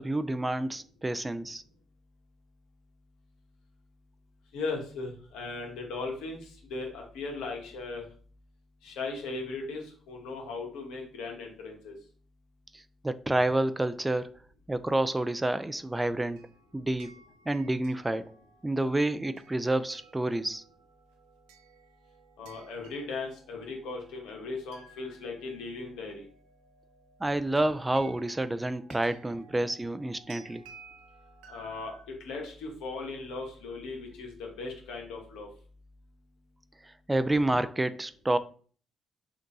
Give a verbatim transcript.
view demands patience. Yes, uh, and the dolphins, they appear like shy, shy celebrities who know how to make grand entrances. The tribal culture across Odisha is vibrant, deep, and dignified in the way it preserves stories. Uh, every dance, every costume, every song feels like a living diary. I love how Odisha doesn't try to impress you instantly. Uh, it lets you fall in love slowly, which is the best kind of love. Every market stall